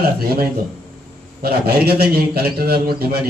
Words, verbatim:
అసలు ఏమైందో మరి ఆ బహిర్గతం చేయి కలెక్టర్ గారు డిమాండ్